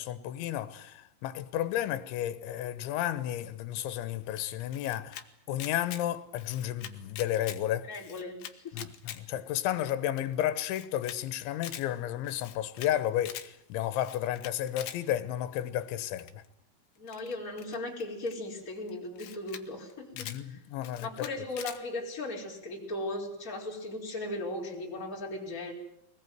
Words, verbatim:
un pochino, ma il problema è che eh, Giovanni, non so se è un'impressione mia, ogni anno aggiunge delle regole. Regole. Cioè, quest'anno ci abbiamo il braccetto che sinceramente io mi sono messo un po' a studiarlo, poi abbiamo fatto trentasei partite e non ho capito a che serve. No, io non so neanche che esiste, quindi ti ho detto tutto. Mhm. No, no, Ma pure perfetto. sull'applicazione c'è scritto, c'è la sostituzione veloce, tipo una cosa del genere.